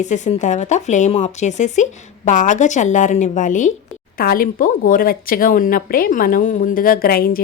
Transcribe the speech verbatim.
వేసేసిన తర్వాత flame of చేసేసి బాగా చల్లారనివ్వాలి. తాలింపు గోరువెచ్చగా ఉన్నప్పుడే మనం ముందుగా గ్రైండ్